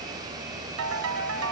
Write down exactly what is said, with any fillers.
(no speech)